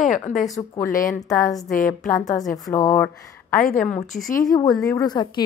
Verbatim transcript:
de, de suculentas, de plantas de flor. Hay de muchísimos libros aquí.